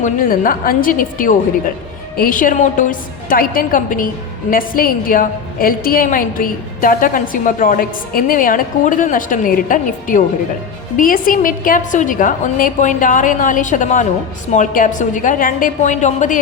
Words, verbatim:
മുന്നിൽ നിന്ന അഞ്ച് നിഫ്റ്റി ഓഹരികൾ: Eicher Motors, Titan company, Nestle India, L T I മൈൻട്രി, Tata consumer products എന്നിവയാണ് കൂടുതൽ നഷ്ടം നേരിട്ട നിഫ്റ്റി ഓഹരികൾ. B S C mid cap സൂചിക ഒന്ന് പോയിന്റ് ആറ് നാല് ശതമാനവും സ്മോൾ ക്യാപ് സൂചിക രണ്ട് പോയിന്റ് ഒമ്പത്